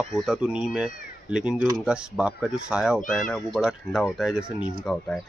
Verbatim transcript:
होता तो नीम है, लेकिन जो उनका बाप का जो साया होता है ना वो बड़ा ठंडा होता है, जैसे नीम का होता है।